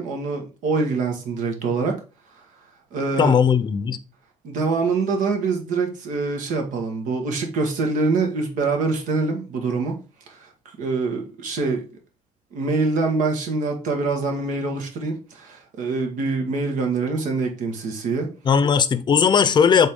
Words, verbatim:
Onu o ilgilensin direkt olarak. Ee, Tamam, uygunuz. Devamında da biz direkt e, şey yapalım. Bu ışık gösterilerini üst, beraber üstlenelim bu durumu. Ee, şey mailden ben şimdi hatta birazdan bir mail oluşturayım. Ee, bir mail gönderelim. Seni de ekleyeyim C C'ye. Anlaştık. O zaman şöyle yap.